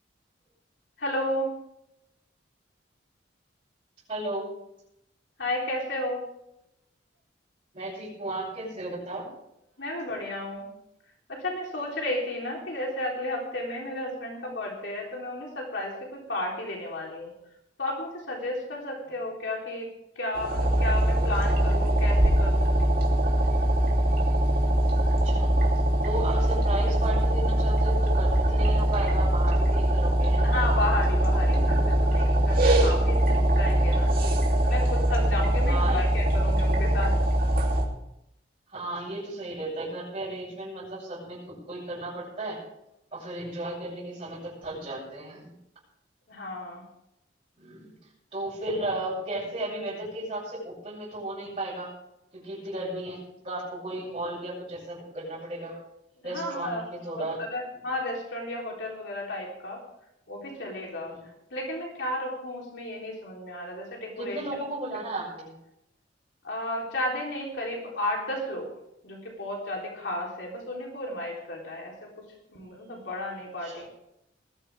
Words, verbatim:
Hello. Hello. हाय, कैसे हो? मैं ठीक हूँ, आप कैसे हो बताओ। मैं भी बढ़िया हूँ। अच्छा, मैं सोच रही थी ना कि जैसे अगले हफ्ते में मेरे हस्बैंड का बर्थडे है, तो मैं उन्हें सरप्राइजली कोई पार्टी देने वाली हूँ। तो आप मुझे सजेस्ट कर सकते हो क्या कि क्या मतलब क्या मैं प्लान करूँ, कैसे करूँ? अच्छा, तो आप सरप्राइज पार्टी देना चाहते हो, फिर घर पे नहीं हो पाएगा, बाहर ही पे करोगे है ना। हाँ, बाहर ही बाहर ही, घर पे तो नहीं, घर पे काफी दिन हो जाएंगे ना। मैं खुद थक जाऊंगी, मैं हाँ इंजॉय क्या करूंगी उनके साथ। हाँ, ये तो सही रहता है, घर पे अरेंजमेंट मतलब सब में खुद को ही करना पड़ता है, और फिर एंजॉय करने के समय तक थक जाते हैं। हाँ। हम्म, तो फिर अ, कैसे, अभी वेदर के हिसाब से ओपन में तो हो नहीं पाएगा क्योंकि इतनी गर्मी है, तो आपको कोई हॉल या कुछ ऐसा बुक करना पड़ेगा, हाँ हाँ, रेस्टोरेंट में तो थोड़ा। अगर हाँ रेस्टोरेंट या होटल वगैरह टाइप का, वो भी चलेगा। लेकिन मैं क्या रखूं उसमें, ये नहीं समझ में आ रहा, जैसे कितने डेकोरेशन। लोगों को बुलाना है आपको। ज्यादा नहीं, करीब आठ दस लोग, जो कि बहुत ज्यादा खास है, बस उन्हीं को इनवाइट करना है, ऐसे कुछ मतलब बड़ा नहीं अच्छा, पार्टी।